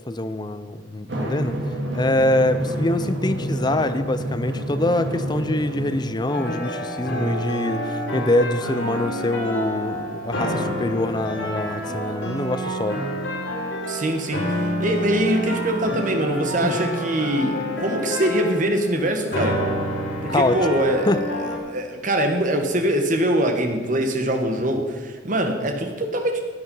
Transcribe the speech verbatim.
fazer uma, um adendo, é, conseguiram sintetizar ali, basicamente, toda a questão de, de religião, de misticismo e de ideia de o ser humano ser o, a raça superior na, na galáxia, um negócio só. Sim, sim. E, e eu queria te perguntar também, mano, você acha que... Como que seria viver nesse universo, cara? Porque, Caótico. pô, é, é, cara, é, é, você, vê, você vê a gameplay, você joga o jogo, mano, é tudo totalmente